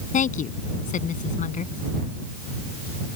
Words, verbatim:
"Thank you," said Missus Munder.